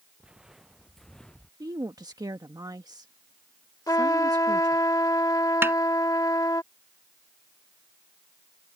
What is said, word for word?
Do you want to scare the mice? Simon Scrooge.